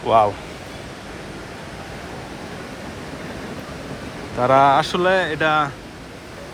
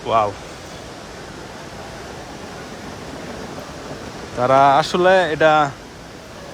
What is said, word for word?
wow, তারা আসলে এটা